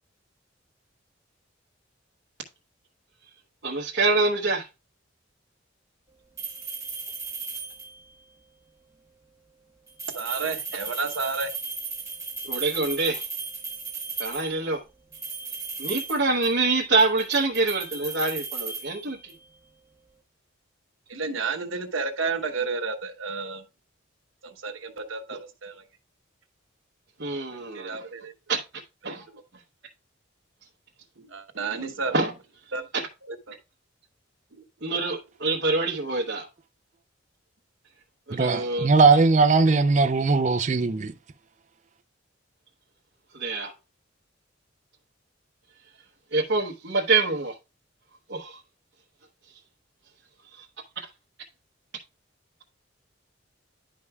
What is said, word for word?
നമസ്കാരം അനുജ. സാറേ എവിടാ സാറേ? ഇവിടെയൊക്കെ ഉണ്ടേ, കാണാനില്ലല്ലോ. നീ ഇപ്പടാണ്, നിന്നെ നീ വിളിച്ചാലും കയറി വരത്തില്ല. താഴെ ഇരിപ്പാണ്. എന്ത് പറ്റി? ഇല്ല, ഞാൻ എന്തെങ്കിലും തിരക്കായോണ്ടാ കയറി വരാതെ. സംസാരിക്കാൻ പറ്റാത്ത അവസ്ഥയാണെങ്കിൽ ഡാനി സാർ ഇന്നൊരു ഒരു പരിപാടിക്ക് പോയതാ. നിങ്ങൾ ആരെയും കാണാണ്ട് ഞാൻ പിന്നെ റൂം ക്ലോസ് ചെയ്ത് പോയി. അതെയാ? എപ്പം മറ്റേ റൂമോ? ഓ,